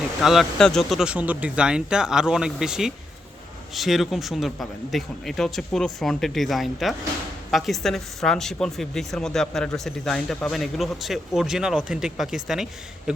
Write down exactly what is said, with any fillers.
কালারটা যতটা সুন্দর, ডিজাইনটা আরও অনেক বেশি সেরকম সুন্দর পাবেন। দেখুন এটা হচ্ছে পুরো ফ্রন্টের ডিজাইনটা, পাকিস্তানি ফ্রান্স শিপন ফেব্রিক্সের মধ্যে আপনারা ড্রেসের ডিজাইনটা পাবেন। এগুলো হচ্ছে অরিজিনাল অথেন্টিক পাকিস্তানি।